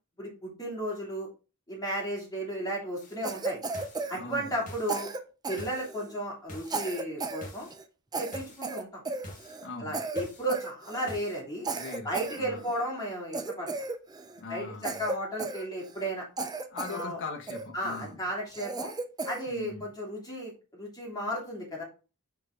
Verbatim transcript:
ఇప్పుడు ఈ పుట్టినరోజులు, ఈ మ్యారేజ్ డేలు ఇలాంటివి వస్తూనే ఉంటాయి. అవును. అటువంటప్పుడు పిల్లలకి కొంచెం రుచి కోసం తెప్పించుకుంటూ ఉంటాం. అవును. అలాగా. ఎప్పుడో చాలా రేర్ అది. లేదు. ఆ! బయటికెళ్ళిపోవడం మేము ఇష్టపడతాం. బయటికి ఆ! చక్కగా హోటల్‌కెళ్ళి ఎప్పుడైనా అదొక ఆహ్, కాలక్షేపం. ఆ! హ్మ్. అది కాలక్షేపం. అది కొంచెం రుచి రుచి మారుతుంది కదా!